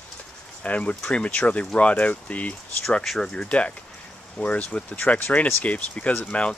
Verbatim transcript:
and would prematurely rot out the structure of your deck. Whereas with the Trex Rain Escapes, because it mounts